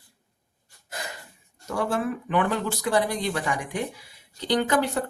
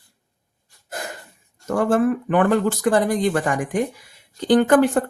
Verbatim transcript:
तो अब हम नॉर्मल गुड्स के बारे में ये बता रहे थे कि इनकम इफेक्ट